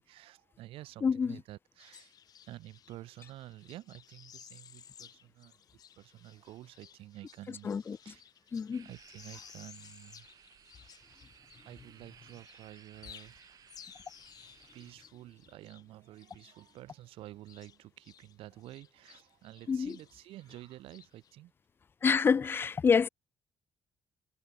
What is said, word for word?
Uh, yeah, something like Mhm. that. And in personal, yeah, I think the same with personal with personal goals. I think I can Personal growth. Mhm. I think I can I would like to acquire peaceful. I am a very peaceful person, so I would like to keep in that way. And let's see, let's see, enjoy the life, I think. Yes,